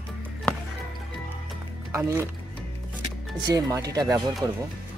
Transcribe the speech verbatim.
আমি যে মাটিটা ব্যবহার করব